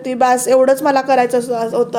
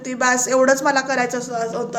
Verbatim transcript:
ती बस एवढंच मला करायचं होतं.